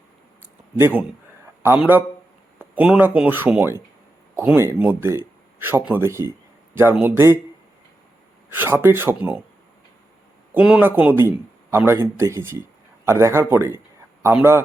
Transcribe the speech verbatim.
দেখুন, আমরা কোনো না কোনো সময় ঘুমের মধ্যে স্বপ্ন দেখি, যার মধ্যে সাপের স্বপ্ন কোনো না কোনো দিন আমরা কিন্তু দেখেছি। আর দেখার পরে আমরা